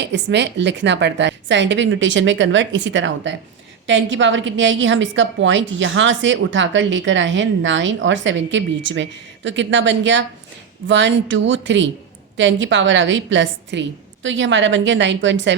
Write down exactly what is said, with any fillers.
इसमें लिखना पड़ता है। साइंटिफिक नोटेशन में कन्वर्ट इसी तरह होता है। टेन की पावर कितनी आएगी, हम इसका पॉइंट यहाँ से उठाकर लेकर आए हैं नाइन और सेवन के बीच में, तो कितना बन गया वन टू थ्री, टेन की पावर आ गई प्लस थ्री, तो ये हमारा बन गया नाइन पॉइंट सेवन।